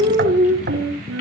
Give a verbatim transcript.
(no speech)